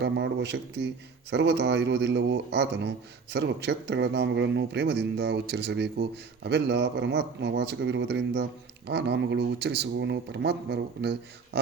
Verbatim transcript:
ಮಾಡುವ ಶಕ್ತಿ ಸರ್ವತಾ ಇರುವುದಿಲ್ಲವೋ ಆತನು ಸರ್ವ ಕ್ಷೇತ್ರಗಳ ನಾಮಗಳನ್ನು ಪ್ರೇಮದಿಂದ ಉಚ್ಚರಿಸಬೇಕು. ಅವೆಲ್ಲ ಪರಮಾತ್ಮ ವಾಚಕವಿರುವುದರಿಂದ ಆ ನಾಮಗಳು ಉಚ್ಚರಿಸುವವನು ಪರಮಾತ್ಮರು